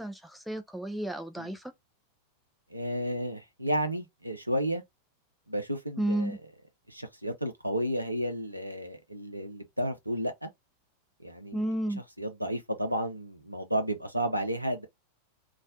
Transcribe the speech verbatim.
شخصية قوية أو ضعيفة؟ آآ يعني آآ شوية، باشوف إمم. ال الشخصيات القوية هي ال ال اللي بتعرف تقول لأ، يعني في إمم. شخصيات ضعيفة طبعًا الموضوع بيبقى صعب عليها د